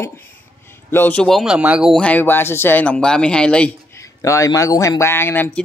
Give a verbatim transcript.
Lô số bốn là Magoo hai mươi ba xê xê nòng ba mươi hai ly. Rồi Magoo hai mươi ba anh em